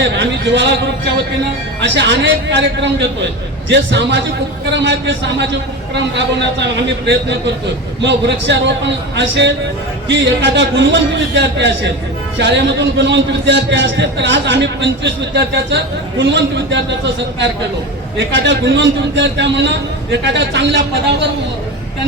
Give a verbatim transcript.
आम्ही ज्वाला ग्रुपच्या वतीनं असे अनेक कार्यक्रम घेतोय, जे सामाजिक उपक्रम आहेत ते सामाजिक उपक्रम राबवण्याचा आम्ही प्रयत्न करतोय. मग वृक्षारोपण असेल की एखादा गुणवंत विद्यार्थी असेल, शाळेमधून गुणवंत विद्यार्थी असतील तर आज आम्ही पंचवीस विद्यार्थ्याचं गुणवंत विद्यार्थ्याचा सत्कार केलो. एखाद्या गुणवंत विद्यार्थ्यामुळे एखाद्या चांगल्या पदावर